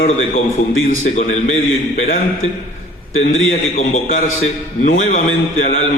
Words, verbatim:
de confundirse con el medio imperante, tendría que convocarse nuevamente al alma